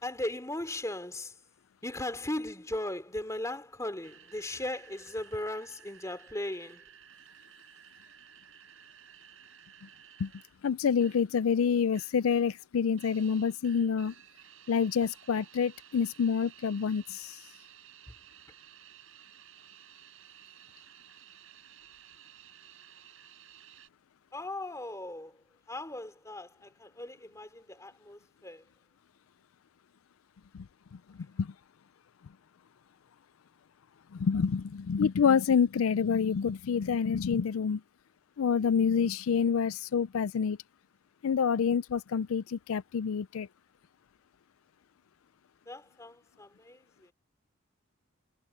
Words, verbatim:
And the emotions, you can feel the joy, the melancholy, the sheer exuberance in their playing. Absolutely, it's a very versatile experience. I remember seeing a live jazz quartet in a small club once. Oh, how was that? I can only imagine the atmosphere. It was incredible. You could feel the energy in the room. Or the musicians were so passionate, and the audience was completely captivated. That sounds amazing.